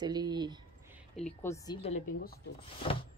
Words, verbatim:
Ele, ele cozido, ele é bem gostoso.